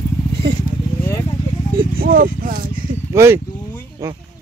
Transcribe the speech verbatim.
Woi.